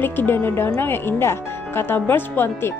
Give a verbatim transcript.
memiliki danau-danau yang indah, kata Birds Pontiff.